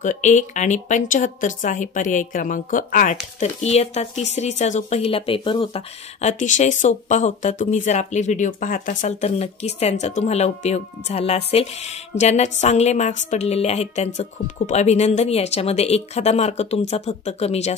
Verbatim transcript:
एक आणि पंच्याहत्तरचा आहे पर्याय क्रमांक आठ। तर इयत्ता तिसरीचा जो पहिला पेपर होता अतिशय सोपा होता। तुम्ही जर आपले व्हिडिओ पाहत असाल तर नक्कीच त्यांचा तुम्हाला उपयोग झाला असेल। ज्यांना चांगले मार्क्स पडलेले आहेत त्यांचं खूप खूप अभिनंदन। याच्यामध्ये एखादा मार्क तुमचा फक्त कमी जास्त